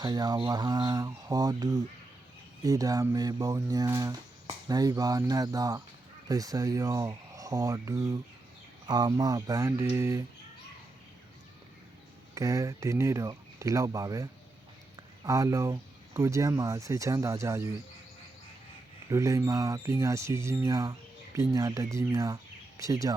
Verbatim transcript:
ခယဝဟံဟောတုဣဒံမေပုံညံနိဗ္ဗာနတ္တပိစယောဟောတုအာမဗန္တိကဲဒီနေ့တော့ဒီလောက်ပါပဲအားလုံးကိုကျမ်းမှာစိတ်ချမ်းသာကြ၍လူလိမ္မာပညာရှိကြီးများပညာတတ်ကြီးများဖြစ်ကြ